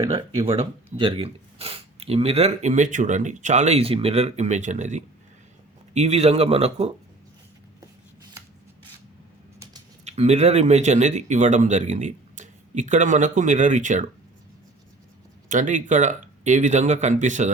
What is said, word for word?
పైన ఇవ్వడం జరిగింది. ఈ మిర్రర్ ఇమేజ్ చూడండి, చాలా ఈజీ మిర్రర్ ఇమేజ్ అనేది. ఈ విధంగా మనకు మిర్రర్ ఇమేజ్ అనేది ఇవ్వడం జరిగింది. ఇక్కడ మనకు మిర్రర్ ఇచ్చాడు, అంటే ఇక్కడ ఏ విధంగా కనిపిస్తుంది